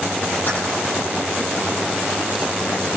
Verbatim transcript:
(no speech)